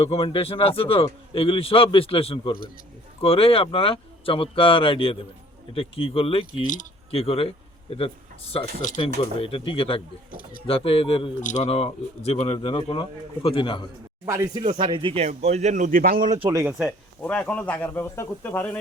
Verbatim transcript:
Documentation আছে তো এগুলি সব বিশ্লেষণ করবেন, করে আপনারা চমৎকার আইডিয়া দেবেন এটা কি করলে কি কে করে এটা সাস্টেইন করবে, এটা টিকে থাকবে, যাতে এদের জনজীবনের জন্য কোনো ক্ষতি না হয়। বাড়ি ছিল স্যার এদিকে, ওই যে নদী ভাঙনে চলে গেছে, ওরা এখনো জায়গার ব্যবস্থা করতে পারে না।